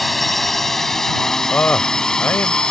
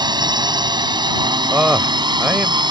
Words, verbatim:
Ah, I am